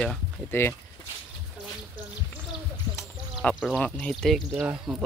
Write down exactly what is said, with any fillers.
या इथे आपण इथे एकदा